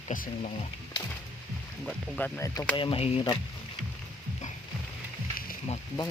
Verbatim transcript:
kasi mga ugat-ugat na ito kaya mahirap makbang.